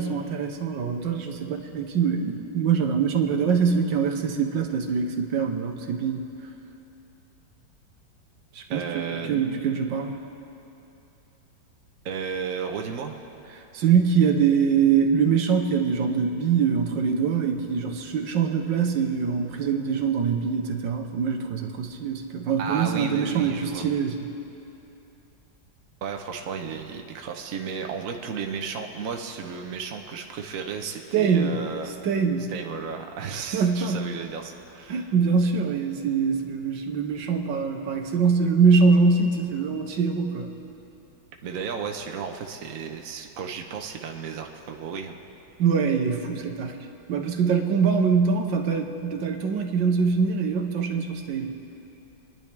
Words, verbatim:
sont intéressants, alors toi je sais pas qui fait qui, mais moi j'avais un méchant que j'adorais, c'est celui qui a inversé ses places, là, celui avec ses perles, là, ou ses billes. Je sais pas si tu Euh, duquel, duquel je parle. euh, redis-moi. Celui qui a des. Le méchant qui a des genres de billes euh, entre les doigts et qui genre ch- change de place et euh, emprisonne des gens dans les billes, et cetera. Enfin, moi j'ai trouvé ça trop stylé aussi. Quoi. Enfin, pour moi Ah c'est un oui, des oui, méchants les oui, plus je vois. stylés aussi. Ouais, franchement, il est, il est grave stylé. Mais en vrai, tous les méchants, moi, c'est le méchant que je préférais, c'était Stain! euh... Stain! Stay, voilà. Je savais que j'allais dire ça. Bien sûr, et c'est c'est le, le méchant par, par excellence, c'est le méchant gentil, tu sais, c'est le anti-héros quoi. Mais d'ailleurs, ouais, celui-là, en fait, c'est c'est- quand j'y pense, il est un de mes arcs favoris. Ouais, il est fou cet arc. Bah parce que t'as le combat en même temps, enfin t'as t'as le tournoi qui vient de se finir et hop, t'enchaînes sur Stain.